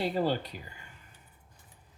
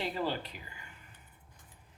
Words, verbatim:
Take a look here.